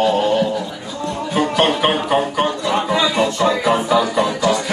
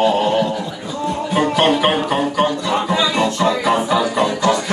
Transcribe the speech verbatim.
Oh.